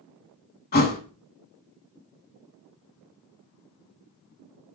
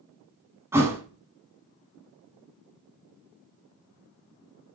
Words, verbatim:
(no speech)